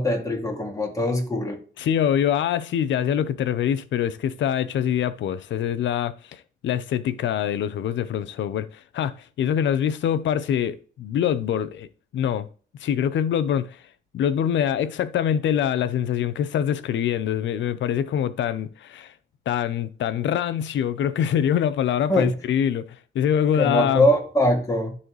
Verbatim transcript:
tétrico, como todo oscuro. Sí, obvio. Ah, sí, ya sé a lo que te referís, pero es que está hecho así de aposta. Esa es la, la estética de los juegos de Front Software. Ja, y eso que no has visto, parce, Bloodborne. eh, no, sí, creo que es Bloodborne. Bloodborne me da exactamente la, la sensación que estás describiendo. Me, me parece como tan, tan, tan rancio, creo que sería una palabra para describirlo. Ese juego Como da. todo opaco.